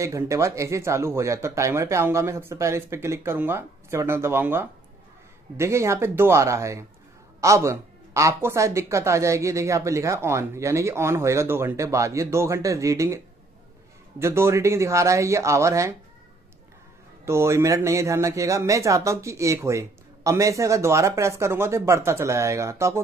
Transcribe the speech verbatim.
एक घंटे बाद ऐसे चालू हो जाए। तो टाइमर पे आऊंगा मैं, सबसे पहले इस पे क्लिक करूंगा, इस बटन दबाऊंगा, देखिए यहाँ पे दो आ रहा है। अब आपको शायद दिक्कत आ जाएगी, देखिए यहाँ पे लिखा है ऑन, यानी कि ऑन होएगा दो घंटे बाद। ये दो घंटे रीडिंग, जो दो रीडिंग दिखा रहा है ये आवर है, तो मिनट नहीं है, ध्यान रखिएगा। मैं चाहता हूं कि एक होए। अब मैं इसे अगर दोबारा प्रेस करूंगा तो बढ़ता चला जाएगा। तो आपको